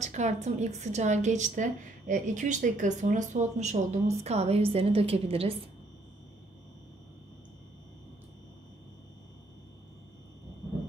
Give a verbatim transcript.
Çıkarttım. İlk sıcağı geçti. iki üç dakika sonra soğutmuş olduğumuz kahveyi üzerine dökebiliriz.